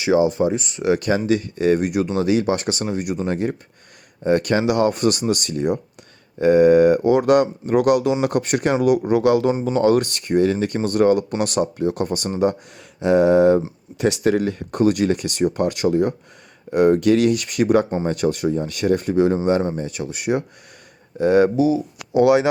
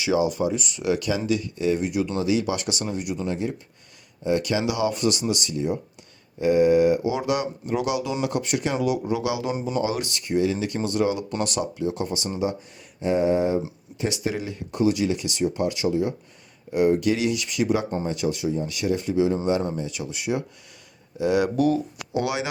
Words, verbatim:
Alfarius kendi vücuduna değil başkasının vücuduna girip kendi hafızasını da siliyor. Orada Rogaldorn'la kapışırken Rogaldorn bunu ağır sikiyor. Elindeki mızrağı alıp buna saplıyor. Kafasını da testereli kılıcıyla kesiyor, parçalıyor. Geriye hiçbir şey bırakmamaya çalışıyor. Yani şerefli bir ölüm vermemeye çalışıyor. Bu olaydan